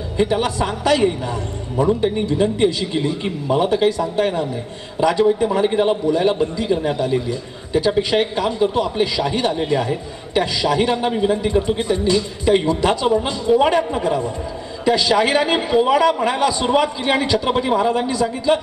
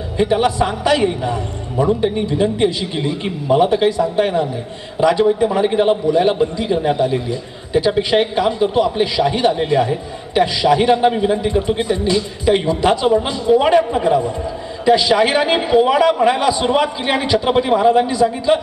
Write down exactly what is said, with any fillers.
हे त्याला सांगता येईना, म्हणून त्यांनी विनंती अशी केली की मला तर काही सांगता येणार नाही. राजवैद्य म्हणाले की त्याला बोलायला बंदी करण्यात आलेली आहे. त्याच्यापेक्षा एक काम करतो, आपले शाहीर आलेले आहेत, त्या शाहिरांना मी विनंती करतो की त्यांनी त्या युद्धाचं वर्णन पोवाड्यातनं करावं. त्या शाहिरांनी पोवाडा म्हणायला सुरुवात केली आणि छत्रपती महाराजांनी सांगितलं